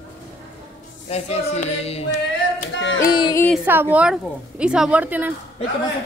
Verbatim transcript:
Es que sí. Es que, y, es que, y sabor, es que y sabor tiene.